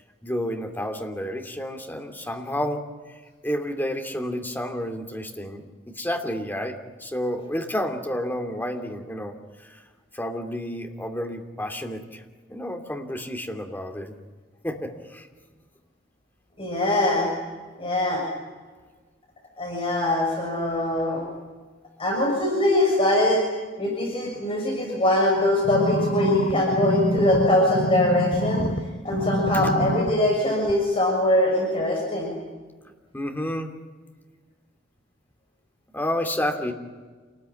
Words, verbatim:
go in a thousand directions, and somehow every direction leads somewhere interesting. Exactly, right? So, welcome to our long, winding, you know, probably overly passionate, you know, conversation about it. Yeah, yeah, uh, yeah. So I'm absolutely excited. Music is, music is one of those topics where you can go into a thousand directions, and somehow every direction leads somewhere interesting. Mm-hmm. Oh, exactly.